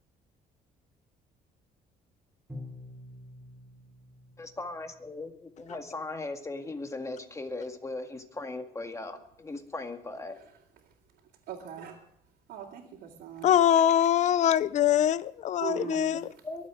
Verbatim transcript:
Hassan said, Hassan had said he was an educator as well. He's praying for y'all. He's praying for us. Okay. Oh, thank you, Hassan. Oh, I like that. I like that.